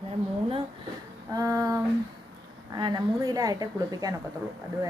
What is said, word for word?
അങ്ങനെ മൂന്ന് മൂന്ന് കിലോ ആയിട്ടേ കുളിപ്പിക്കാനൊക്കത്തുള്ളൂ. അത്